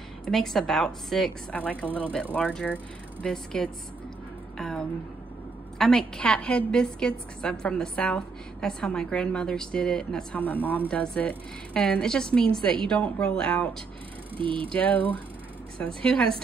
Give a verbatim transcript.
It makes about six. I like a little bit larger biscuits. Um, I make cat head biscuits because I'm from the South. That's how my grandmothers did it, and that's how my mom does it. And it just means that you don't roll out the dough. So who has